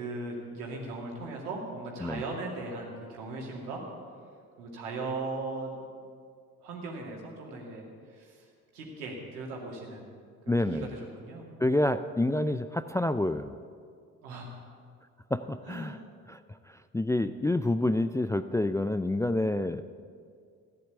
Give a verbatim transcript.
그 여행 경험을 통해서 뭔가 자연에 네. 대한 그 경외심과 그 자연 환경에 대해서 좀 더 이제 깊게 들여다보시는 그런 계기가 네네. 되셨군요. 되게 인간이 하찮아 보여요. 아. 이게 일부분이지 절대 이거는 인간의